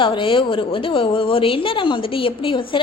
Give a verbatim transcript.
அவர் ஒரு வந்து ஒரு இல்லறம் வந்துட்டு எப்படி